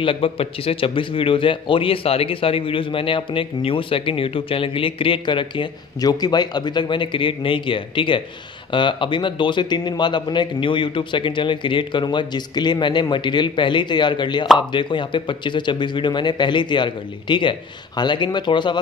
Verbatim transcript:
लगभग पच्चीस से छब्बीस वीडियोज़ है और ये सारी की सारी वीडियोज़ मैंने अपने एक न्यू सेकंड यूट्यूब चैनल के लिए क्रिएट कर रखी हैं, जो कि भाई अभी तक मैंने क्रिएट नहीं किया है। ठीक है, अभी मैं दो से तीन दिन बाद अपना एक new YouTube second channel create करूंगा, जिसके लिए मैंने मटेरियल पहले ही तैयार कर लिया। आप देखो यहाँ पे पच्चीस से छब्बीस वीडियो मैंने पहले ही तैयार कर ली। ठीक है, हालांकि मैं थोड़ा सा